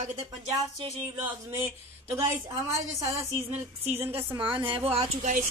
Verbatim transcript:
स्वागत है Punjab stationery vlogs में। तो गाइस हमारे जो सारा सीजनल सीजन का सामान है वो आ चुका है।